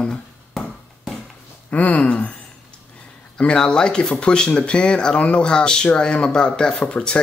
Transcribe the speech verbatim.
Hmm. I mean, I like it for pushing the pin. I don't know how sure I am about that for protection.